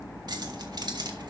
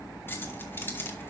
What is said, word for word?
(no speech)